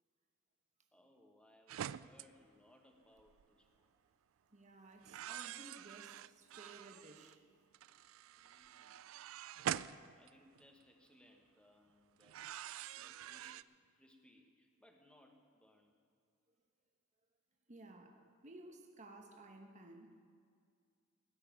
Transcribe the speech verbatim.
Oh, I have heard a lot about this one. Yeah, it's every guest's favorite dish. Mm, I think it tastes excellent. Um, that crispy, crispy, but not burnt. Yeah, we use cast iron pan.